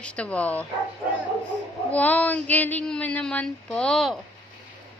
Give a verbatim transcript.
Vegetable. Wow, ang galing mo naman po.